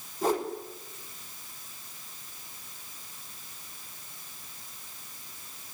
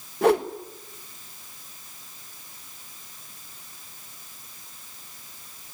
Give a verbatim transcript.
(no speech)